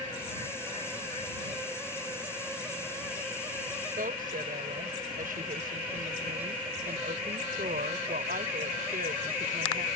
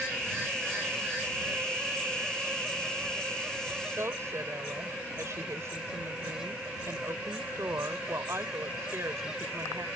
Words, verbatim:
Both Jedediah had behastened from the room and opened the door while Arthur peered into Unhappy